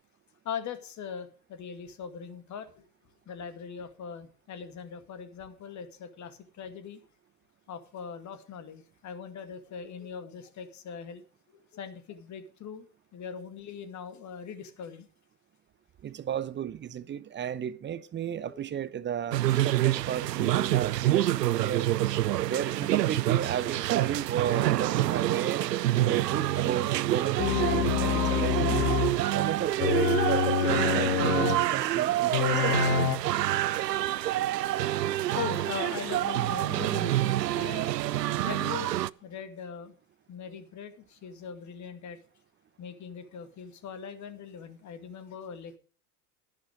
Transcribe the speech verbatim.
Uh, that's a really sobering thought. The Library of uh, Alexandria, for example, it's a classic tragedy of uh, lost knowledge. I wondered if uh, any of these texts uh, help scientific breakthrough we are only now uh, rediscovering. It's possible, isn't it? And it makes me appreciate the historical paths we Bачите, have mузика вот так, если вот created. отшивают. They're И incomplete. обшиваться. I've been having uh, read a book about geology, and it's amazing how much observation perspective and uh, translate into new textbooks. Uh, I have read uh, Mary Brett. She's uh, brilliant at making it uh, feel so alive and relevant. I remember a